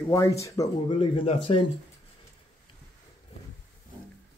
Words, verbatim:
weight, but we'll be leaving that in.